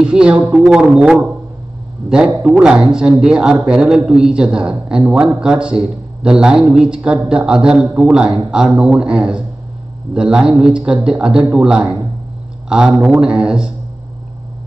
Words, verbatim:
if we have two or more that two lines and they are parallel to each other and one cuts it, the line which cut the other two lines are known as the line which cut the other two lines are known as